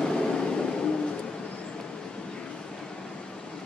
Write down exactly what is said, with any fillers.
(no speech)